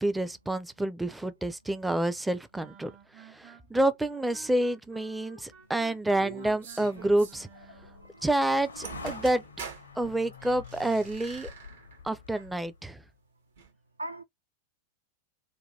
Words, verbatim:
be responsible before testing our self control. Dropping message, memes, and random uh, groups chats that uh, wake up early after night.